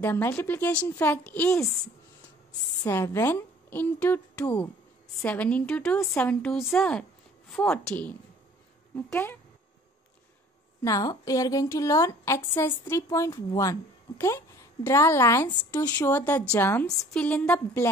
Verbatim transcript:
The multiplication fact is seven into two. seven into two, seven twos are fourteen. Okay. Now we are going to learn exercise three point one. Okay. Draw lines to show the jumps. Fill in the blank.